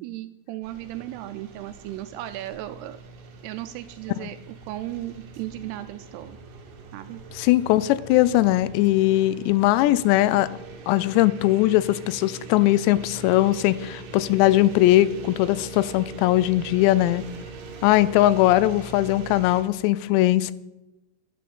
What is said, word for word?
e com uma vida melhor. Então, assim, não sei, olha, eu, eu não sei te dizer o quão indignada eu estou, sabe? Sim, com certeza, né? E, e mais, né? A, a juventude, essas pessoas que estão meio sem opção, sem possibilidade de emprego, com toda a situação que está hoje em dia, né? Ah, então agora eu vou fazer um canal, vou ser influencer